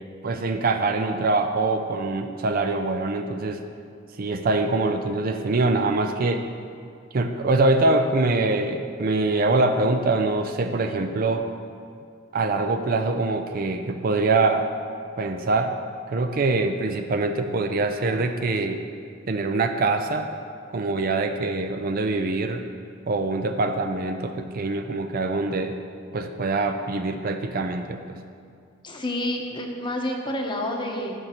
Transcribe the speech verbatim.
pues encajar en un trabajo con un salario bueno, ¿no? Entonces, sí está bien como lo tienes definido, nada más que, yo, o sea, ahorita que me, me hago la pregunta, no sé, por ejemplo, a largo plazo como que, que podría pensar, creo que principalmente podría ser de que tener una casa, como ya de que donde vivir, o un departamento pequeño, como que algo donde pues pueda vivir prácticamente, pues. Sí, más bien por el lado de